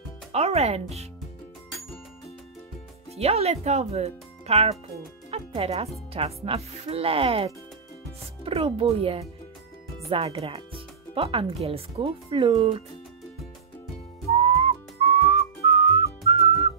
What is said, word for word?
orange, fioletowy, purple. A teraz czas na flet. Spróbuję zagrać po angielsku flute.